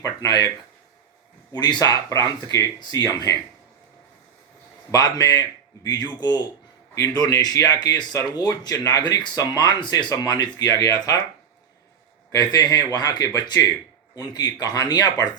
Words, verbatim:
पटनायक उड़ीसा प्रांत के सीएम हैं। बाद में बीजू को इंडोनेशिया के सर्वोच्च नागरिक सम्मान से सम्मानित किया गया था। कहते हैं वहाँ के बच्चे उनकी कहानियाँ पढ़ते